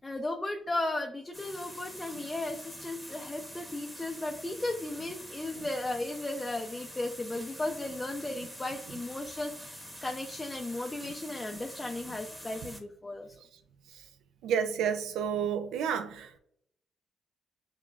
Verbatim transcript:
Uh, robot, uh, digital robots and A I assistants help the teachers, but teachers image is uh, is uh, replaceable because they learn they require emotion, connection, and motivation and understanding, as I said before also. Yes, yes. So, yeah.